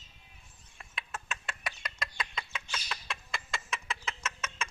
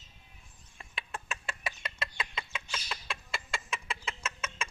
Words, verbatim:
(no speech)